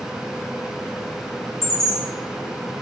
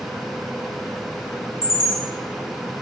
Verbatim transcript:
(no speech)